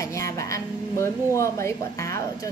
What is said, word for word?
Ở nhà bạn mới mua mấy quả táo cho